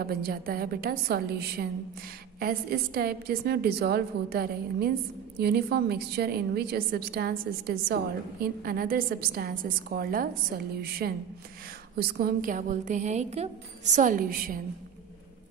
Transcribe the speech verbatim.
बन जाता है बेटा सॉल्यूशन। एस इस टाइप जिसमें डिज़ोल्व होता रहे, means uniform mixture in which a substance is dissolve in another substance is called a solution. उसको हम क्या बोलते हैं, एक सॉल्यूशन।